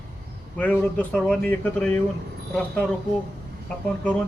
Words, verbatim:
वयोवृद्ध सर्वांनी एकत्र येऊन रस्ता रोको आपण करून